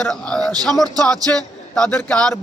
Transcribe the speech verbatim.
সামর্থ্য আছে তাদেরকে আর